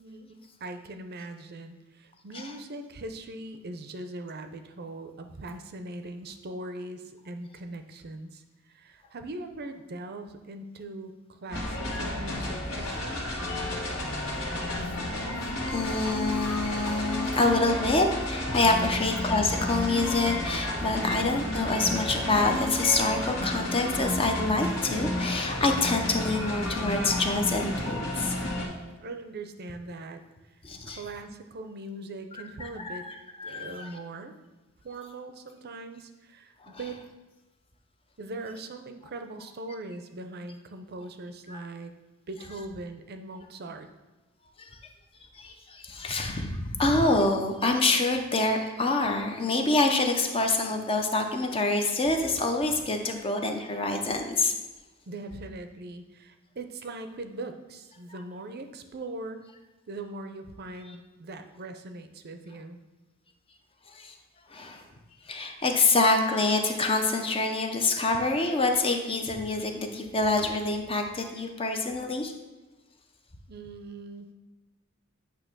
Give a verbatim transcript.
I can imagine. Music history is just a rabbit hole of fascinating stories and connections. Have you ever delved into classical music history? Mm, a little bit. I appreciate classical music, but I don't know as much about its historical context as I'd like to. I tend to lean more towards jazz and blues. I understand that classical music can feel a bit uh, more formal sometimes, but there are some incredible stories behind composers like Beethoven and Mozart. Oh, I'm sure there are. Maybe I should explore some of those documentaries too. It's always good to broaden horizons. Definitely. It's like with books. The more you explore, the more you find that resonates with you. Exactly, it's a constant journey of discovery. What's a piece of music that you feel has really impacted you personally? Mm,